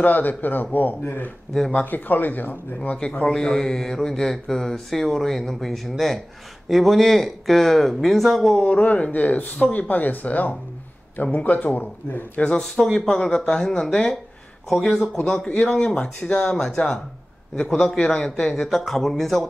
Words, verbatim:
대표라고 네. 이제 마켓컬리죠. 네. 마켓컬리로 이제 그 씨이오로 있는 분이신데 이분이 그 민사고를 이제 수석 입학했어요. 음. 문과 쪽으로. 네. 그래서 수석 입학을 갖다 했는데 거기에서 고등학교 일 학년 마치자마자 이제 고등학교 일 학년 때 이제 딱 가볼 민사고